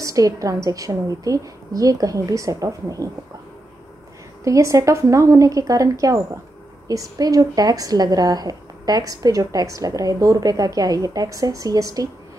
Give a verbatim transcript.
State transaction हुई थी ये कहीं भी सेट ऑफ नहीं होगा। तो ये सेट ऑफ ना होने के कारण क्या होगा, इस पे जो टैक्स लग रहा है, टैक्स पे जो टैक्स लग रहा है, दो रुपये का क्या है ये टैक्स है, सी एस टी,